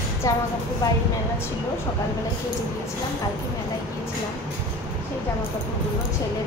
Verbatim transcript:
জামা কাপড় বাইরে মেলা ছিল, সকালবেলায় কেটে দিয়েছিলাম, কালকে মেলায় গিয়েছিলাম। সেই জামা কাপড়গুলো ছেলে